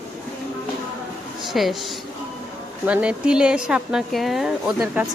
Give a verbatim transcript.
শেষ, মানে টিলে এসে আপনাকে ওদের কাছে